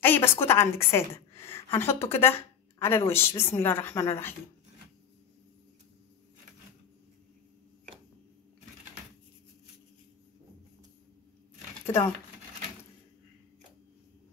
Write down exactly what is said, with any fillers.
اي بسكوت عندك ساده هنحطه كده على الوش. بسم الله الرحمن الرحيم. كده اهو.